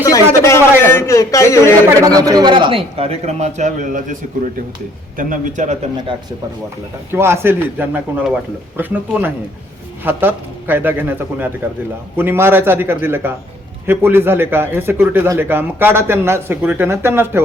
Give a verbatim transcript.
कार्यक्रमाच्या वेळेला जे सिक्युरिटी होते त्यांना विचारा, त्यांना काय आक्षेपार्ह वाटलं का किंवा असेलही ज्यांना कोणाला वाटलं. प्रश्न तो नाही. हातात कायदा घेण्याचा कोणी अधिकार दिला, कोणी मारायचा अधिकार दिला का? हे पोलीस झाले का? हे सिक्युरिटी झाले का? मग काढा त्यांना, सिक्युरिटीनं त्यांनाच ठेवा.